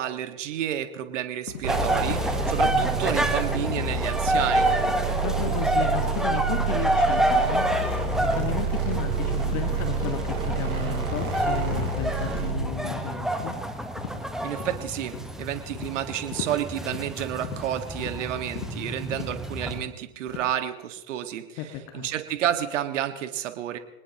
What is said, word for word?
allergie e problemi respiratori, soprattutto nei bambini e negli anziani. In effetti sì, eventi climatici insoliti danneggiano raccolti e allevamenti, rendendo alcuni alimenti più rari o costosi. In certi casi cambia anche il sapore.